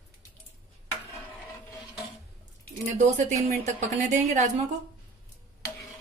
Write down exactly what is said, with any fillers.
इन्हें दो से तीन मिनट तक पकने देंगे राजमा को।